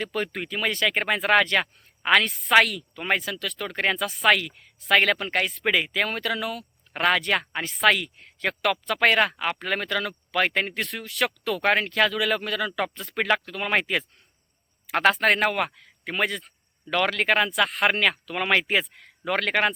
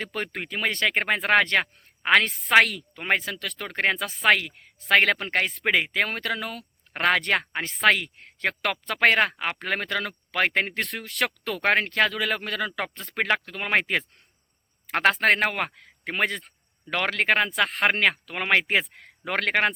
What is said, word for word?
पळतोय ती म्हणजे शाकीर भाईंचा राजा आणि साई तो माहिती संतोष तोडकर यांचा साई साईला पण काही स्पीड आहे. त्यामुळे मित्रांनो राजा आणि साई एक टॉपचा पायरा आपल्याला मित्रांनो पैतानी दिसू शकतो, कारण की ह्या जोडीला मित्रांनो टॉपचा स्पीड लागतो तुम्हाला माहिती आहे. आता असणार आहे नववा ते म्हणजे डॉर्लीकरांचा हरण्या, तुम्हाला माहिती आहे डॉर्लीकरांचा